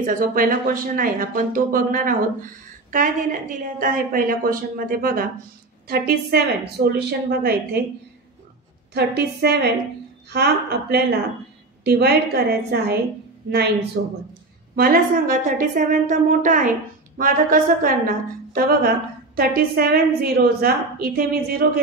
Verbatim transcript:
जो पहिला क्वेश्चन आहे आपण तो बघणार आहोत। काय देण्यात दिल्यात आहे पहिल्या क्वेश्चन मध्ये बघा सदतीस सोल्यूशन बघा इथे सदतीस हा आपल्याला डिवाइड करायचा आहे नऊ सोबत। मला सांगा सदतीस तर मोठा आहे मग आता कसं करणार तर बघा सदतीस झिरो जा इथे मी झिरो